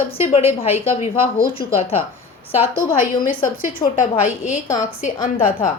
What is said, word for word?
सबसे बड़े भाई का विवाह हो चुका था। सातों भाइयों में सबसे छोटा भाई एक आंख से अंधा था।